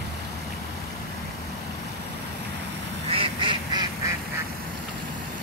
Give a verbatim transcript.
(no speech)